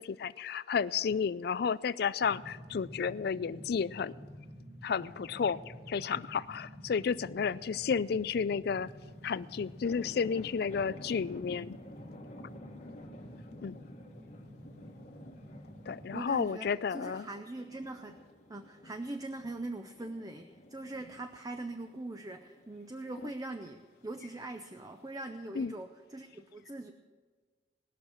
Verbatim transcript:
题材很新颖，然后再加上主角的演技也很很不错，非常好，所以就整个人就陷进去那个韩剧，就是陷进去那个剧里面。嗯，对，然后我觉得就是韩剧真的很，嗯，韩剧真的很有那种氛围，就是他拍的那个故事，你就是会让你，尤其是爱情啊，会让你有一种就是你不自觉。